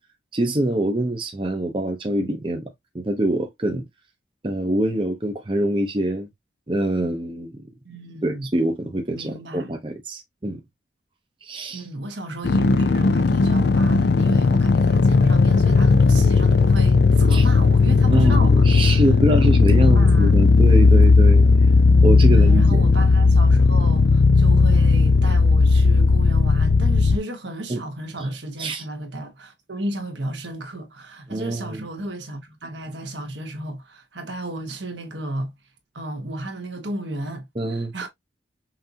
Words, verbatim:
其次呢，我更喜欢我爸爸的教育理念吧，可能他对我更呃温柔、更宽容一些。嗯，对，嗯，所以我可能会更喜欢跟我明白。爸在一起。嗯，嗯，我小时候也是挺喜欢我爸的，因为我感觉他基本上面，所以他很多细节上都不会责骂我，因为他不知道啊，嘛。是不知道是什么样子的。对对对，我这个对，然后能理解。我爸他小时候就会带我去公园玩，但是其实是很嗯，少很少的时间他才会带我，所以我印象会比较深刻。那就是小时哦，候，特别小时候，大概在小学时候，他带我去那个嗯武汉的那个动物园，嗯，